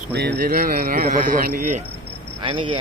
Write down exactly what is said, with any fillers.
ఆయనకి ఆయనకి